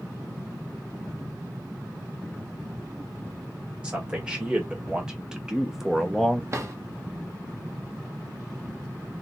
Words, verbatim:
Something she had been wanting to do for a long time.